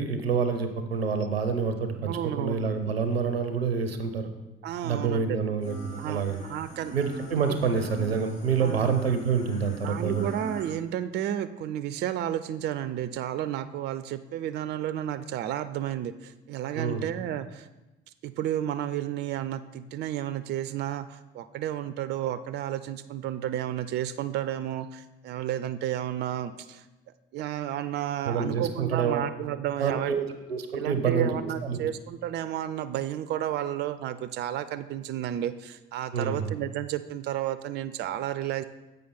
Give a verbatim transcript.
ఇంట్లో వాళ్ళకి చెప్పకుండా వాళ్ళ బాధని ఎవరితోటి పంచుకోకుండా అవునవును. ఇలాగ బలవన్మరణాలు గూడా చేస్తుంటారు. ఆ! డబ్బు అవునండి. పోయిందనో లేకపోతే ఆ! అలాగా. ఆ! కన్ మీరు చెప్పి మంచి పని చేశారు నిజంగా. మీలో భారం ఆ! తగ్గిపోయి ఉంటుంది దాని తర్వాత నాది గూడా. కూడా ఏంటంటే కొన్ని విషయాలు ఆలోచించానండి. చాలా నాకు వాళ్ళు చెప్పే విధానంలోనే నాకు చాలా అర్థమైంది. హ్మ్. ఎలాగంటే ఇప్పుడు మనం వీళ్ళని ఏమన్నా తిట్టినా, ఏమన్నా చేసినా ఒక్కడే ఉంటాడు. ఒక్కడే ఆలోచించుకుంటూ ఉంటాడు. ఏమన్నా చేసుకుంటాడేమో, ఏమో లేదంటే ఏమన్నా యాహ్! అన్నా ఏమన్నా అనుకోకుండా చేసుకుంటాడేమో మాట్లాడడం ఇలాంటి ఎవరితో చేసుకుంటే ఇలాంటివి ఇబ్బందని ఏమన్నా చెప్పేసి ఆలోచించారు. చేసుకుంటాడేమో అన్న భయం కూడా వాళ్ళలో నాకు చాలా కనిపించిందండి. ఆ తర్వాత హుహు. నిజం చెప్పిన తర్వాత నేను చాలా రిలైజ్